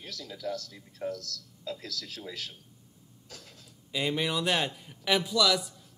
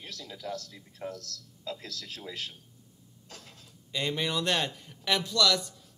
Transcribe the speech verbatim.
using Audacity because of his situation. Amen on that. And plus,